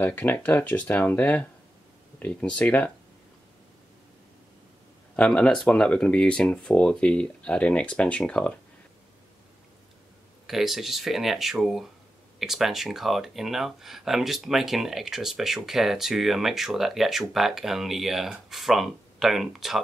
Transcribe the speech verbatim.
uh, connector just down there. You can see that. Um, and that's the one that we're going to be using for the add-in expansion card. Okay, so just fitting the actual expansion card in now. I'm um, just making extra special care to uh, make sure that the actual back and the uh, front don't touch